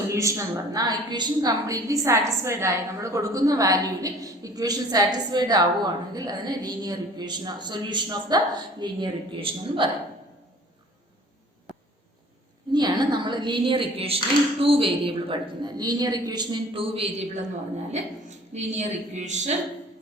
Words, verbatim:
Solution എന്ന് പറഞ്ഞാൽ equation completely satisfied ആയി നമ്മൾ കൊടുക്കുന്ന വാല്യൂവിന് ഇക്വേഷൻ സാറ്റിസ്ഫൈഡ് ആവുകയാണെങ്കിൽ അതിന് linear equation solution of the linear equation എന്ന് പറയും. ഇനിയാണ് നമ്മൾ linear equation in to variable പഠിക്കുന്നത്. Linear equation in to variable എന്ന് പറഞ്ഞാൽ ലീനിയർ ഇക്വേഷൻ